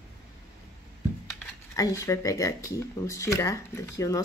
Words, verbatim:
A gente vai pegar aqui, vamos tirar daqui o nosso